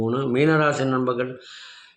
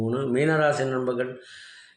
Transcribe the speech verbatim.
மூணு மீனராசி நண்பர்கள்